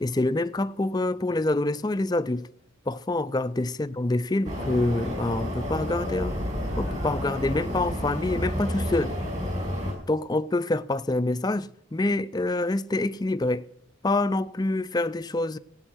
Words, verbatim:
Et c'est le même cas pour, euh, pour les adolescents et les adultes. Parfois, on regarde des scènes dans des films que ben, on peut pas regarder, hein. On peut pas regarder, même pas en famille, et même pas tout seul. Donc, on peut faire passer un message, mais euh, rester équilibré. Pas non plus faire des choses